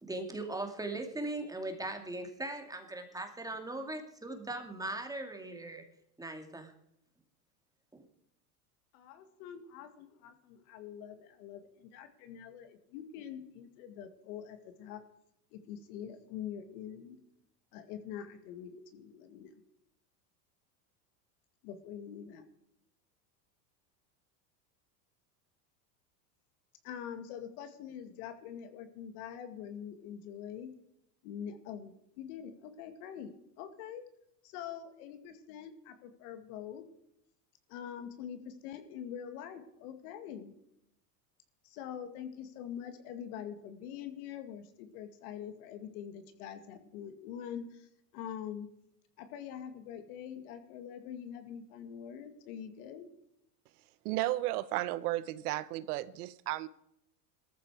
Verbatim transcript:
Thank you all for listening. And with that being said, I'm going to pass it on over to the moderator, Nysa. Awesome, awesome, awesome. I love it. I love it. And Doctor Nella, if you can answer the poll at the top, if you see it on your end. Uh, if not, I can read it to you. Let me know before you leave out. Um, so the question is, drop your networking vibe where you enjoy. Ne oh, you did it. Okay, great. Okay. So eighty percent, I prefer both. Um, twenty percent in real life. Okay. So thank you so much, everybody, for being here. We're super excited for everything that you guys have going on. Um, I pray y'all have a great day. Doctor Allegra, you have any final words? Are you good? No real final words exactly, but just I'm